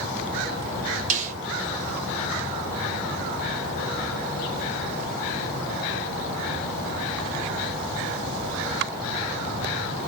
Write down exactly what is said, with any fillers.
(no speech)